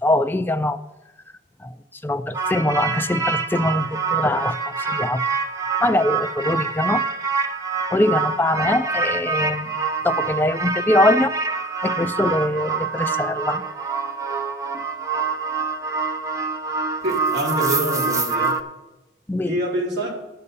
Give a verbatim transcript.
origano, sono un prezzemolo, anche se il prezzemolo in cultura è sconsigliato. Magari ecco l'origano, origano, pane, e dopo che le hai unte di olio, e questo le, le preserva. Sì, anche vero, non posso dire. Chi a pensare?